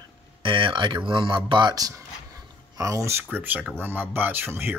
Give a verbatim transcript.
and I can run my bots, my own scripts. I can run my bots from here.